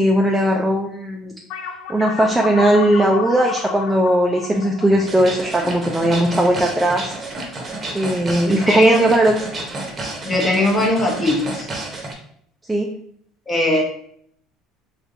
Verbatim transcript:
eh, bueno, le agarró un- una falla renal aguda y ya cuando le hicieron los estudios y todo eso, ya como que no había mucha vuelta atrás. Eh, y fue como un día para el otro. Yo he tenido varios gatitos. Sí. Eh,